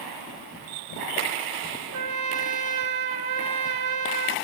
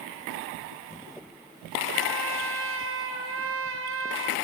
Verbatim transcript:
(no speech)